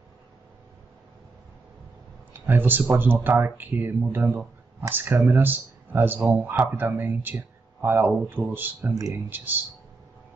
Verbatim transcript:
Aí você pode notar que mudando as câmeras, elas vão rapidamente para outros ambientes.